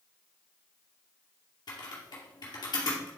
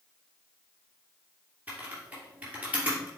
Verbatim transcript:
(no speech)